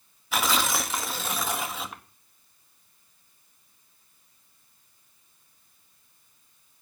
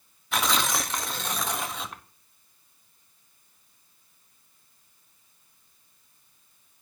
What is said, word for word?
(no speech)